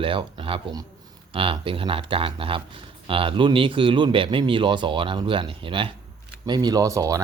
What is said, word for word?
แล้วนะครับผมอ่าเป็นขนาดกลางนะครับอ่ารุ่นนี้คือรุ่นแบบไม่มีรอสอนะเพื่อนๆเห็นไหมไม่มีรอสอนะ